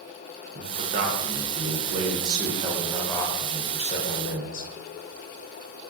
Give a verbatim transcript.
He forgot him as he was waiting suit held in that oxygen for several minutes.